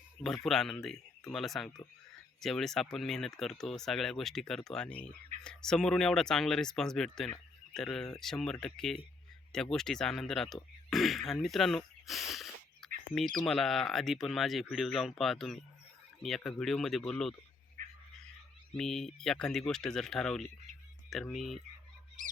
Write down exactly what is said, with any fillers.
भरपूर आनंद आहे तुम्हाला सांगतो. ज्यावेळेस आपण मेहनत करतो, सगळ्या गोष्टी करतो आणि समोरून एवढा चांगला रिस्पॉन्स भेटतो आहे ना, तर शंभर टक्के त्या गोष्टीचा आनंद राहतो. आणि मित्रांनो, मी तुम्हाला आधी पण माझे व्हिडिओ जाऊन पहा तुम्ही. मी एका व्हिडिओमध्ये बोललो होतो, मी एखादी गोष्ट जर ठरवली तर मी